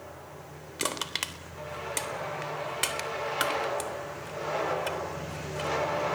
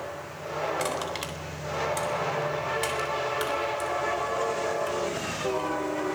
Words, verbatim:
(no speech)